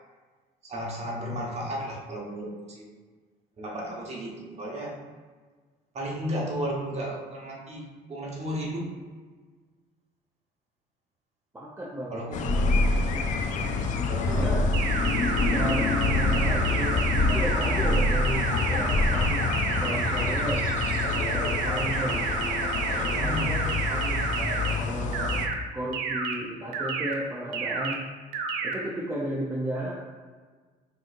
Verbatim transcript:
sangat-sangat bermanfaat lah kalau menurutku sih. Pendapat aku sih gitu. Soalnya paling enggak tuh walaupun enggak hukuman mati, hukuman seumur hidup. Paket bang. Kalau korupsi K T P pengadaan itu ketika dia di penjara